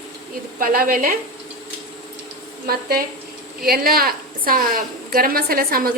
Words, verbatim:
ಇದು ಪಲಾವ್ ಎಲೆ ಮತ್ತು ಎಲ್ಲ ಸಾ ಗರಂ ಮಸಾಲೆ ಸಾಮಗ್ರಿ